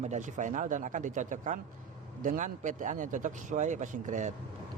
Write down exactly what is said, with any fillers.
rekomendasi final dan akan dicocokkan dengan P T an yang cocok sesuai passing grade.